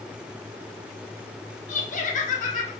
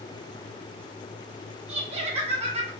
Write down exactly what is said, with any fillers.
(no speech)